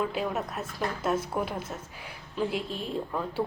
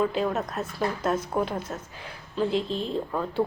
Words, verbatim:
एवढा खास नव्हताच कोणाचाच, म्हणजे की तू